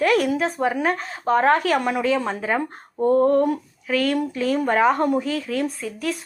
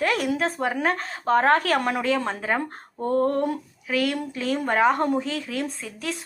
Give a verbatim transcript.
இந்த ஸ்வர்ண வாராகி அம்மனுடைய மந்திரம் ஓம் ஹ்ரீம் க்ளீம் வராகமுகி ஹ்ரீம் சித்தி